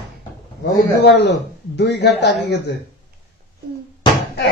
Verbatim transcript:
দুই ঘর টাকি গেছে।